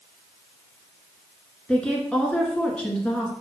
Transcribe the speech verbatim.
They gave all their fortune to the hospital.